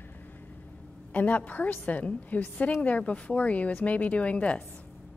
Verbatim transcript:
And that person who's sitting there before you is maybe doing this.